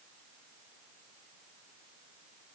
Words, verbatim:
(no speech)